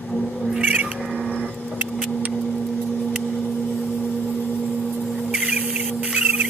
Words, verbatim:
(no speech)